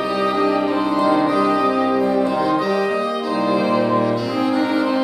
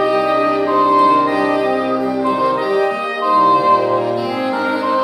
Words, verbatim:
(no speech)